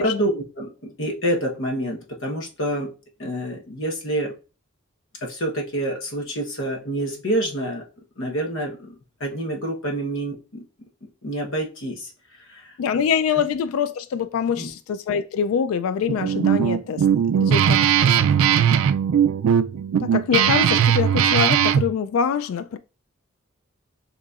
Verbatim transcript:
продумано и этот момент, потому что, э, если всё-таки случится неизбежное, наверное, м, одними группами мне н н не обойтись. Да, ну, я имела в виду просто, чтобы помочь с со своей тревогой во время ожидания теста, результата теста. Так как мне кажется, что ты такой человек, которому важно пр